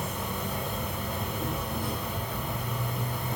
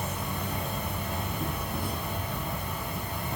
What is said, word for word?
(no speech)